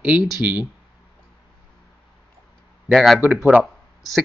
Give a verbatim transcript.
eighty, then I'm going to put up